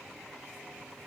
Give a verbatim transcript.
(no speech)